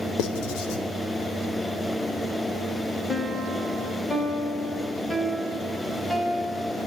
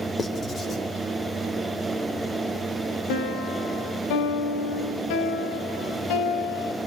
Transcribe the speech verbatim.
(no speech)